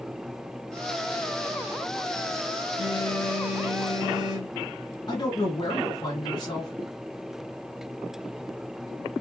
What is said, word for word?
I don't know where you'll find yourself.